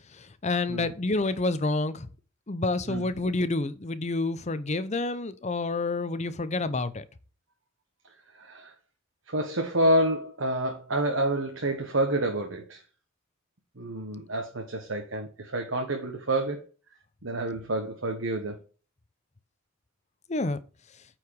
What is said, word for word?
and Mm. that you know it was wrong. But so Mm. what would you do? Would you forgive them or would you forget about it? First of all, uh, I will I will try to forget about it, mm, as much as I can. If I can't able to forget, then I will forg forgive them. Yeah.